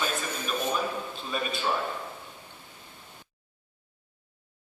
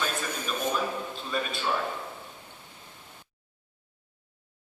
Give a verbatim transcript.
Place it in the oven to let it dry.